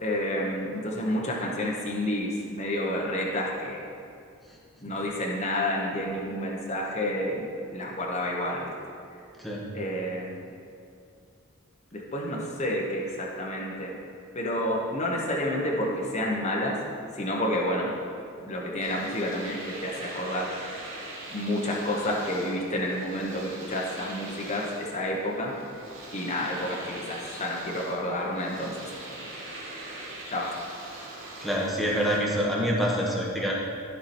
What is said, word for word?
Eh, entonces muchas canciones indies medio berretas que no dicen nada ni tienen ningún mensaje, las guardaba igual. Sí. Eh, después no sé qué exactamente, pero no necesariamente porque sean malas, sino porque, bueno, lo que tiene la música también es que te hace acordar muchas cosas que viviste en el momento que escuchás esas músicas, esa época, y nada, épocas que quizás ya no quiero acordarme, entonces ya basta. Claro, sí, es verdad que eso, a mí me pasa eso, ¿viste?